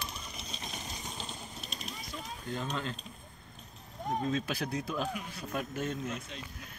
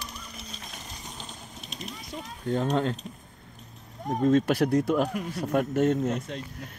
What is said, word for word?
Kaya nga eh. Nagwiwi pa siya dito ah. Sa part na yun eh.